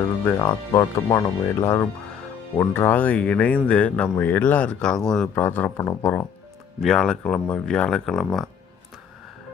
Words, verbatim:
இருந்து ஆத்மார்த்தமாக நம்ம எல்லோரும் ஒன்றாக இணைந்து நம்ம எல்லாருக்காகவும் அது பிரார்த்தனை பண்ண போகிறோம். வியாழக்கிழமை வியாழக்கிழமை